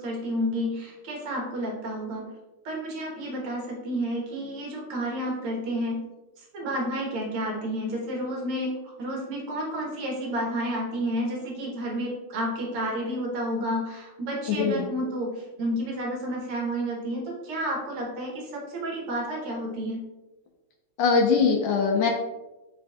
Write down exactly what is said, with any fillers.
करती होंगी, कैसा आपको लगता होगा? पर मुझे आप ये बता सकती हैं कि ये जो कार्य आप करते हैं, इसमें बाधाएँ क्या-क्या आती हैं? जैसे रोज़ में रोज़ में कौन-कौन सी ऐसी बाधाएँ आती हैं? जैसे कि घर में आपके कार्य भी होता होगा, बच्चे जी। अगर हों तो उनकी भी ज़्यादा समस्याएँ होने लगती हैं, तो क्या आपको लगता है कि सबसे बड़ी बाधा क्या होती है? अ, जी अ, मैं